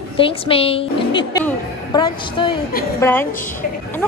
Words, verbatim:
Thanks, May. Brunch to eh. Brunch? Ano